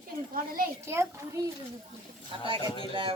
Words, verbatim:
எனக்கு உடனே கேக் புரியுது.